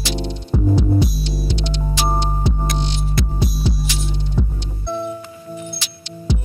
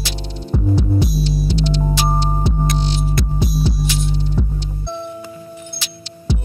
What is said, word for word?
(no speech)